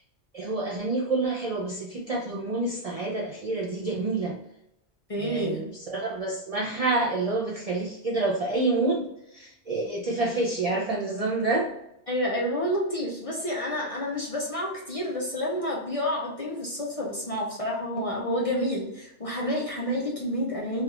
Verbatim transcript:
هو أغانيه كلّها حلوة، بس في بتاعة هرمون السعادة الأخيرة دي جميلة، يعني إيه؟ بصراحة باسمعها اللي هو بتخلّيكِ كده لو في أي mood آآ تفرفشي، عارفة النظام ده؟ أيوه، أيوه، هو لطيف. بُصّي، أنا أنا مش باسمعه كتير، بس لمّا بيقع قدّامي بالصدفة باسمعه بصراحة، هو هو جميل. وحماقي حماقي ليه كمية أغاني